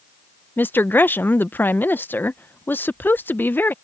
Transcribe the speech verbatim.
Mister Gresham, the Prime Minister, was supposed to be very